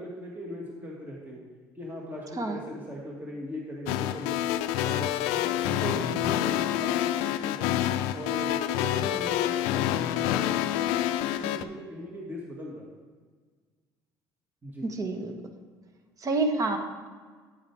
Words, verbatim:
तरह के इवेंट्स करते रहते हैं कि हाँ प्लास्टिक हाँ। कैसे रिसाइकल करें, ये करें, ये करें। देश बदल रहा है। जी। जी, बिल्कुल। सही हाँ।